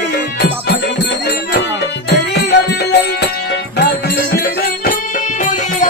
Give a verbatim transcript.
தெரியவில்லை